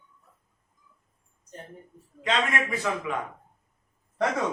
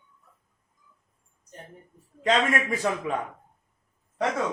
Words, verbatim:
Cabinet mission plan, তাই তো?